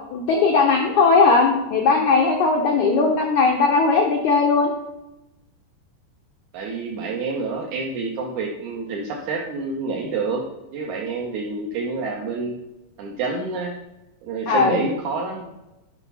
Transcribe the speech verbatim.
Tới đi Đà Nẵng thôi hả? Nghỉ ba ngày hay thôi người ta nghỉ luôn năm ngày người ta ra Huế đi chơi luôn. Tại vì bạn em nữa, em thì công việc thì sắp xếp nghỉ được, với bạn em thì nhiều khi nó làm bên hành chánh á, rồi xin nghỉ À, cũng khó lắm.